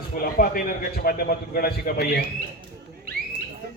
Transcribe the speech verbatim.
अप्पा कैनरच्या माध्यमातून गणा शिकाबाई आहे.